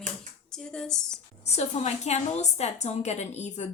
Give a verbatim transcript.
Let me do this. So for my candles that don't get an even